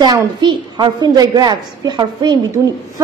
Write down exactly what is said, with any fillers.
sound في حرفين digraphs، في حرفين بدون ف